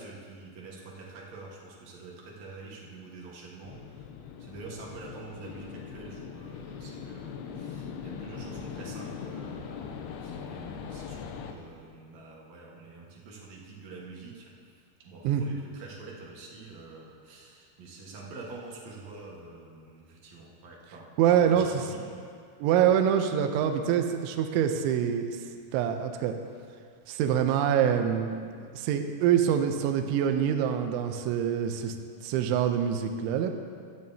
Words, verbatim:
Ceux qui connaissent trois quatre accords, je pense que ça doit être très très riche au niveau des enchaînements. C'est d'ailleurs c'est un peu la tendance de la musique actuelle, je trouve. C'est qu'il y a plein de chansons très simples. C'est surtout, euh, bah, ouais, on est un petit peu sur des pics de la musique. Bon, mmh. On est des trucs très chouettes aussi. Euh, mais c'est un peu la tendance que je vois, euh, effectivement. Ouais, enfin, ouais non, c'est. Ouais, ouais, non, je suis d'accord. Puis tu sais, je trouve que c'est. En tout cas, c'est vraiment. Euh, eux, ils sont des, sont des pionniers dans, dans ce, ce, ce genre de musique-là. Là.